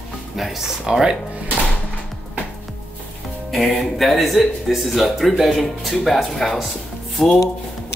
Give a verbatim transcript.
Nice, all right. And that is it. This is a three bedroom, two bathroom house, full